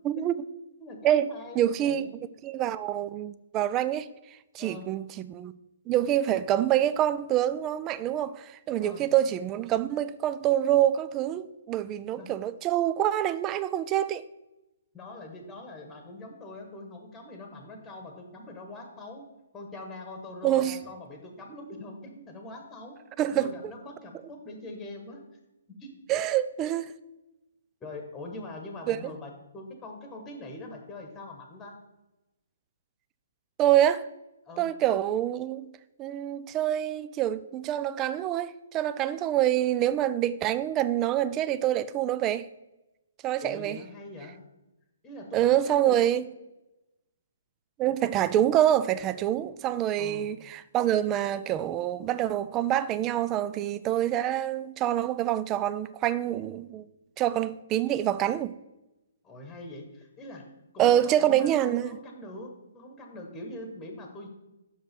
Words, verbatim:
Ê, nhiều khi nhiều khi vào vào rank ấy chỉ Ờ. chỉ nhiều khi phải cấm mấy cái con tướng nó mạnh, đúng không? Nhưng mà nhiều Ờ. khi tôi chỉ muốn cấm mấy cái con Toro các thứ, bởi vì nó, kiểu, nó trâu quá, đánh mãi nó không chết ấy. Đó là gì, đó là bà cũng giống tôi á, tôi không cấm thì nó mạnh nó trâu, mà tôi cấm thì nó quá xấu. Con Chao Na con Toro, hai con mà bị tôi cấm lúc đi không cấm thì nó quá xấu. Tôi gặp nó mất cảm xúc để chơi game á. Rồi ủa, nhưng mà nhưng mà bình thường bà, tôi cái con cái con tí nị đó bà chơi thì sao mà mạnh ta? Tôi á, tôi, Ừ. kiểu, ừm, chơi, kiểu, cho nó cắn thôi, cho nó cắn xong rồi nếu mà địch đánh gần nó gần chết thì tôi lại thu nó về, cho nó chạy Ủa vậy hả, về. hay vậy. Ý là tôi không Ừ, xong cấm luôn á. rồi ừ, phải thả chúng cơ, phải thả chúng. Xong rồi Ờ. bao giờ mà, kiểu, bắt đầu combat đánh nhau rồi thì tôi sẽ cho nó một cái vòng tròn khoanh, cho con tín nị vào cắn. Ôi hay vậy. Ý là còn mấy Ờ, con chơi con đấy Toro nhàn tôi mà. không canh được, tôi không canh được kiểu như miễn mà tôi